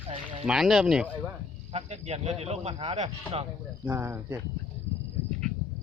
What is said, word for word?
หมานเด้อนี่พักเจ็ดเดือนก็จะลงมาหาเด้อน้องอ่าโอเค